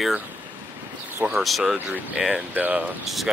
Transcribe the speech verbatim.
here for her surgery, and uh, she's got